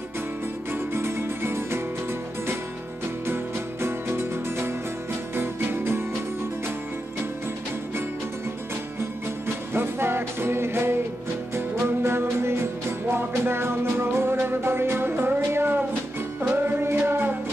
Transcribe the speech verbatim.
The facts we hate will never meet. Walking down the road, everybody on hurry up.